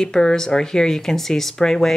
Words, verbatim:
Keepers, or here you can see Sprayway